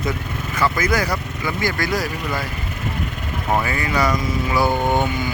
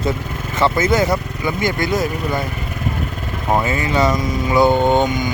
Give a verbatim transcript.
จะขับไปเรื่อยครับละเมียดไปเรื่อยไม่เป็นไรหอยนางรม